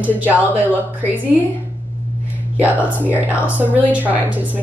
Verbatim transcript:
To gel, they look crazy. Yeah, that's me right now. So I'm really trying to just make